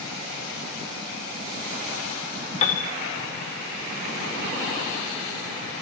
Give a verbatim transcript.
(no speech)